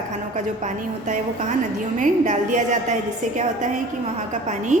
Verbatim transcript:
कारखानों का जो पानी होता है वो कहाँ नदियों में डाल दिया जाता है, जिससे क्या होता है कि वहाँ का पानी